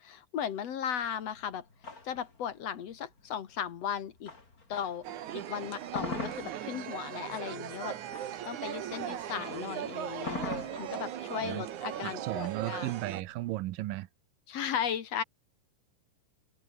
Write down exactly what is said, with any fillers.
เหมือนมันลามอะค่ะ แบบจะแบบปวดหลังอยู่สัก สองสาม วัน อีกต่อ อีกวันมา ต่อมาก็คือแบบขึ้นหัวแล้ว อะไรอย่างงี้ แบบต้องไปยืดเส้นยืดสายหน่อย อะไรอย่างเงี้ยค่ะ มันก็แบบช่วยลดอาการภาค สอง ปวด แล้วไก็ด้ ขึ้นไปข้างบนใช่ไหม? ใช่ ๆ